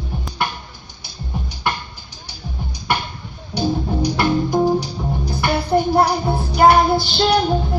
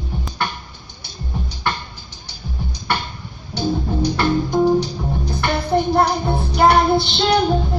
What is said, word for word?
It's Thursday night, the sky is shimmering.